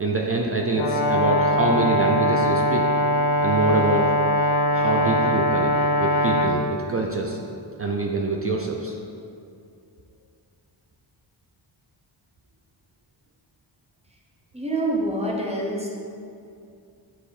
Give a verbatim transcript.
In the end, I think it's about how many languages you speak and more about how deeply you connect with people, with cultures, and even with yourselves. You know what else?